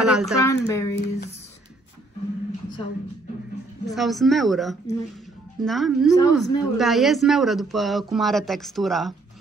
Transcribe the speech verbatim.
Like cranberries. Sau... Sau zmeură. Nu. Da? Nu. Sau zmeură. Da, e zmeură după cum arată textura.